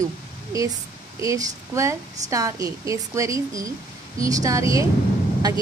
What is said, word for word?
A, A square star A. A square is E. E star A.